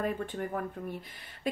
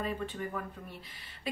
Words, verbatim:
able to move on from you.